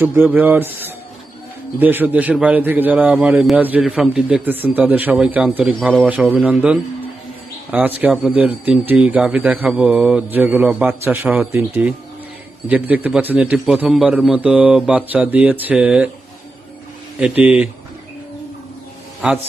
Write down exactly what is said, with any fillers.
সুপ্রিয় ভিউয়ার্স, দেশ ও দেশের বাইরে থেকে যারা আমার এই মেয়াজ ডেইরি ফার্মটি দেখতেছেন তাদের সবাইকে আন্তরিক ভালোবাসা অভিনন্দন। আজকে আপনাদের তিনটি গাভী দেখাবো, যেগুলো বাচ্চা সহ তিনটি। যেটি দেখতে পাচ্ছেন এটি প্রথমবারের মতো বাচ্চা দিয়েছে। এটি আজ